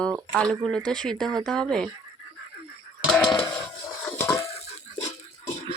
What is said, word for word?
আলুগুলো তো সিদ্ধ হতে হবে।